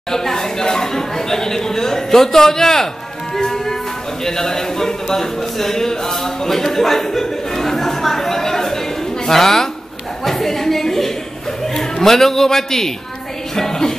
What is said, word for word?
Contohnya. Okey, dalam album terbaru puasanya pemain terbaru. Ha? Puasa nak nyanyi. Menunggu mati.